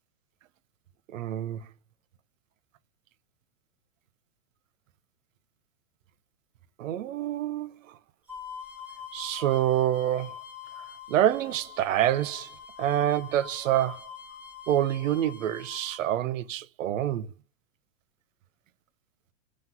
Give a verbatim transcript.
Mm, mm, so, learning styles, uh, that's a whole universe on its own.